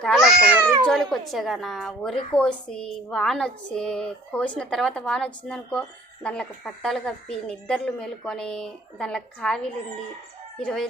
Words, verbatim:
కాల ఒక ఒర్రి జోలికి వచ్చేగానా ఒరి కోసి వాన వచ్చి కోసిన తర్వాత వాన వచ్చిందనుకో దానిలోకి పట్టాలు కప్పి నిద్రలు మేలుకొని దానిలో కావిలిండి ఇరవై